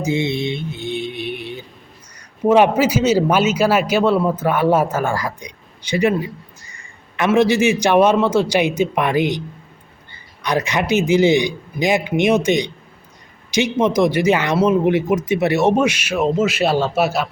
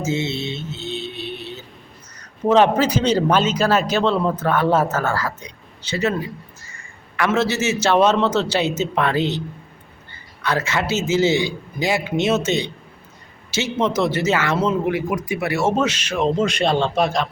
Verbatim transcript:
পুরা পৃথিবীর মালিকানা কেবলমাত্র আল্লাহ তাআলার হাতে। সেজন্য আমরা যদি চাওয়ার মতো চাইতে পারি আর খাঁটি দিলে নেক নিয়তে ঠিক মতো যদি আমলগুলি করতে পারি, অবশ্যই অবশ্যই আল্লাহ পাক